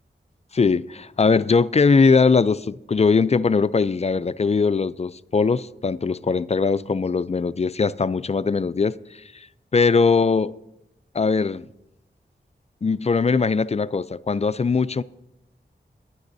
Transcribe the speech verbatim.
Sí, a ver, yo que he vivido las dos, yo viví un tiempo en Europa y la verdad que he vivido los dos polos, tanto los cuarenta grados como los menos diez y hasta mucho más de menos diez. Pero, a ver, por lo menos imagínate una cosa, cuando hace mucho